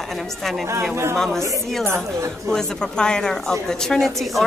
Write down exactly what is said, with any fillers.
And I'm standing here with Mama Sila, who is the proprietor of the Trinity